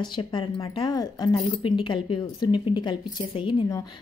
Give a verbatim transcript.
చెప్పారనమాట, నలుగు పిండి కలిపి సున్ని పిండి కలిపిచ్చేసేయి, నేను